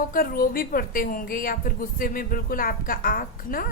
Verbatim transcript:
होकर रो भी पड़ते होंगे या फिर गुस्से में बिल्कुल आपका आँख ना